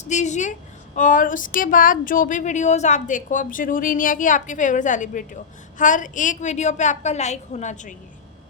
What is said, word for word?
दीजिए और उसके बाद जो भी वीडियोस आप देखो, अब ज़रूरी नहीं है कि आपकी फेवरेट सेलिब्रिटी हो, हर एक वीडियो पे आपका लाइक होना चाहिए।